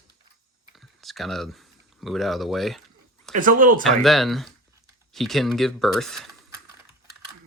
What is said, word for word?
Just kind of move it out of the way. It's a little tight. And then he can give birth